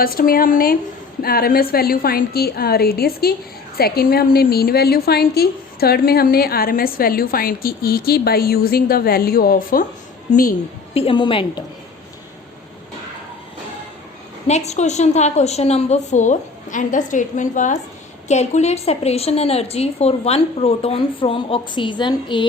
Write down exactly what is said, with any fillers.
First में हमने R M S value find की रेडियस की, सेकंड में हमने मीन वैल्यू फाइंड की, थर्ड में हमने R M S value find की ई की by using the value of mean momentum. Next question था question number four and the statement was calculate separation energy for one proton from oxygen A